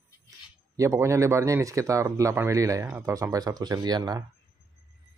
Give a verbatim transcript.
Ya pokoknya lebarnya ini sekitar delapan mili lah ya, atau sampai satu sentian lah.